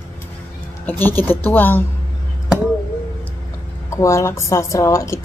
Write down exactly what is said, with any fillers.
Lagi kita tuang kuah laksa Sarawak kita.